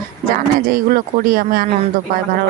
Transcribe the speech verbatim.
জানে যে এইগুলো করি আমি আনন্দ পাই, ভালো